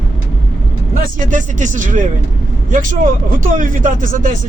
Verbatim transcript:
У нас є десять тисяч гривень. Якщо готові віддати за десять